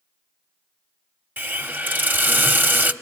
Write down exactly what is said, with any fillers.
(no speech)